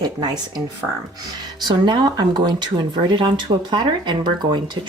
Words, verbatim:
it nice and firm. So now I'm going to invert it onto a platter and we're going to